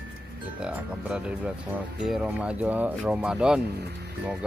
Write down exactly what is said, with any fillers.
Kita akan berada di bulan suci Ramadan. Ramadan. Semoga